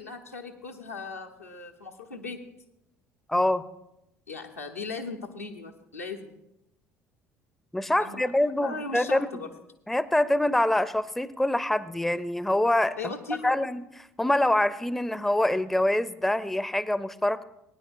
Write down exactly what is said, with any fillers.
انها تشارك جوزها في في مصروف البيت اه يعني، فدي لازم تقليدي مثلا لازم. مش عارفة، هي برضه هي مش شرط بتعتمد برضه. هي بتعتمد على شخصية كل حد يعني. هو هي هما بطيخه. فعلا هما لو عارفين ان هو الجواز ده هي حاجة مشتركة